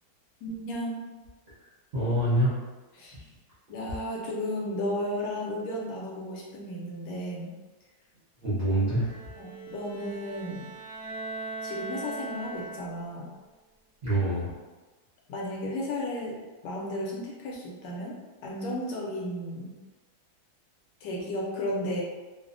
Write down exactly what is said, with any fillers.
안녕. 어, 안녕. 나 조금 너랑 의견 나눠보고 싶은 게 있는데, 어, 뭔데? 어, 너는 지금 회사 생활하고 있잖아. 어, 만약에 회사를 마음대로 선택할 수 있다면, 안정적인 대기업 그런 데